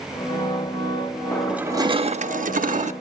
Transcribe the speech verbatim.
(no speech)